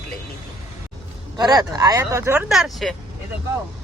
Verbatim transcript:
લઈ લીધી. ભરત આયા તો જોરદાર છે. એ તો કહું